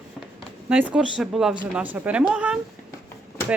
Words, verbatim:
Найскорше була вже наша перемога.